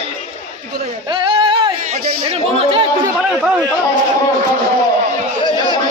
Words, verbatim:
এই এই এই